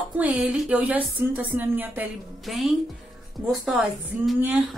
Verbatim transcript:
Com ele, eu já sinto assim na minha pele bem gostosinha.